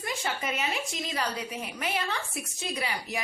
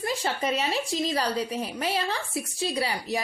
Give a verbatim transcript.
इसमें शक्कर यानी चीनी डाल देते हैं। मैं यहाँ साठ ग्राम